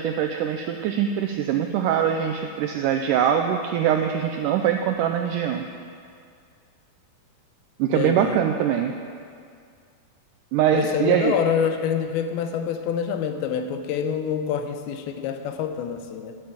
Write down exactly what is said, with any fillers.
tem praticamente tudo que a gente precisa. É muito raro a gente precisar de algo que realmente a gente não vai encontrar na região. Então é bem bacana também. Mas Essa é e aí? hora, eu acho que a gente devia começar com esse planejamento também, porque aí não, não corre risco de chegar a ficar faltando assim, né?